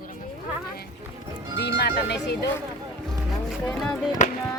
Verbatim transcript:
Di mata na sido. Nang kena gid na.